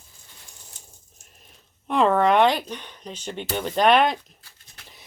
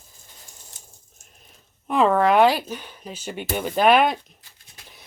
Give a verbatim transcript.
All right, they should be good with that.